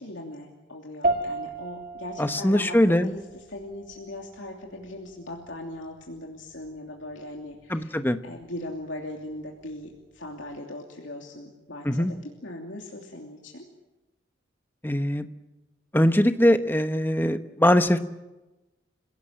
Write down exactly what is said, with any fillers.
Şekilde mi oluyor? Yani, o gerçekten Aslında şöyle rahatlamayı s senin için biraz tarif edebilir misin? Battaniye altında mısın ya da, böyle, hani, Tabii, tabii. eee, bira mı var elinde, bir sandalyede oturuyorsun Hı hı. bahçede, bilmiyorum, nasıl senin için? Eee, öncelikle, eee, maalesef